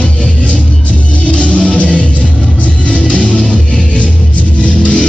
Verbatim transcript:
(no speech)